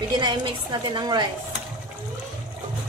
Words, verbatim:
Pwede na i-mix natin ang rice.